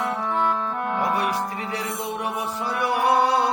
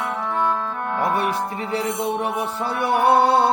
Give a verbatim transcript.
অগ স্ত্রীদের গৌরব সয়